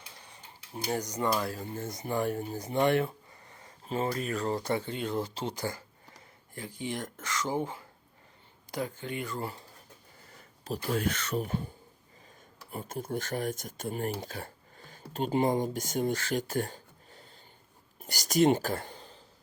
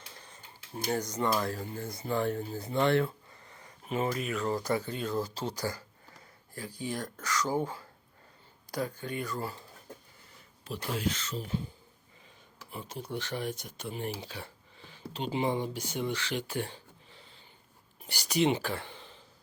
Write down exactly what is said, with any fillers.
Не знаю, не знаю, не знаю. Ну ріжу, отак ріжу тут, як є шов, так ріжу по той шов. Отут лишається тоненька. Тут мала би се лишити стінка.